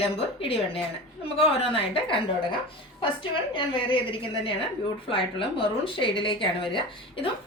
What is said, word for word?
Limb ഇടിവെണ്ണയാണ്. നമുക്ക് ഓരോന്നായിട്ട് കണ്ടു തുടങ്ങാം. ഫസ്റ്റ് വൺ ഞാൻ വെയർ ചെയ്തിരിക്കുന്നത് തന്നെയാണ് ബ്യൂട്ടിഫുൾ ആയിട്ടുള്ള മെറൂൺ ഷെയ്ഡിലേക്കാണ് വരിക. ഇതും